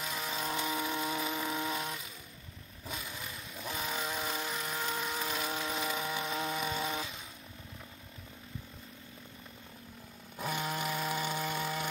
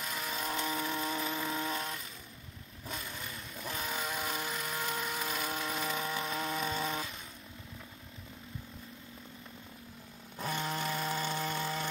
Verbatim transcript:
(no speech)